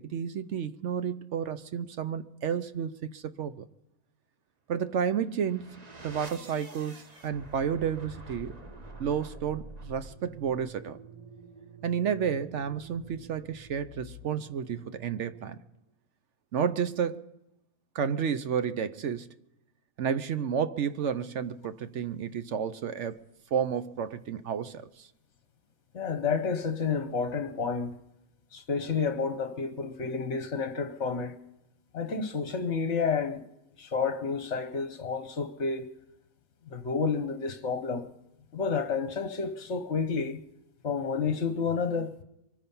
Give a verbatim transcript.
It's easy to ignore it or assume someone else will fix the problem. But the climate change, the water cycles, and biodiversity laws don't respect borders at all. And in a way, the Amazon feels like a shared responsibility for the entire planet, not just the countries where it exists. And I wish more people understand that protecting it is also a form of protecting ourselves. Yeah, that is such an important point, especially about the people feeling disconnected from it. I think social media and short news cycles also play a role in this problem because attention shifts so quickly from one issue to another.